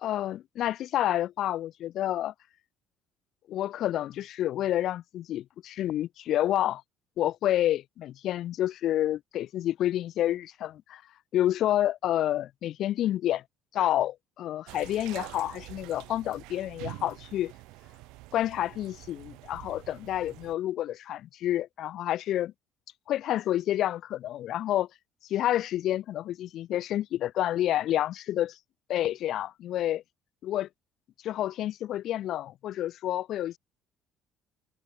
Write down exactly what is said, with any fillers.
呃，那接下来的话，我觉得我可能就是为了让自己不至于绝望，我会每天就是给自己规定一些日程，比如说呃每天定点到呃海边也好，还是那个荒岛的边缘也好，去观察地形，然后等待有没有路过的船只，然后还是会探索一些这样的可能，然后其他的时间可能会进行一些身体的锻炼、粮食的储备，这样，因为如果之后天气会变冷，或者说会有一些